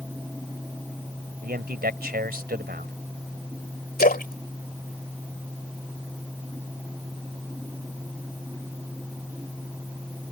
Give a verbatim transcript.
The empty deck chair stood about.